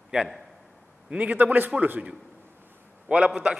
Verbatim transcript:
Kan? Ni kita boleh sepuluh sujud. Walaupun tak